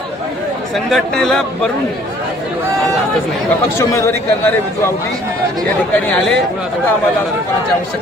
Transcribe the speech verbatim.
संघटनेला भरून अपक्ष उमेदवारी करणारे विधू आवटी या ठिकाणी आले. आता आम्हाला आवश्यकता